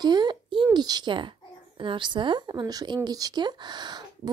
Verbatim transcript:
ingichka narsa, mana shu ingichka